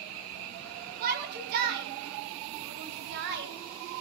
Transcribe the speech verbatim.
Why won't you die? Why won't you die?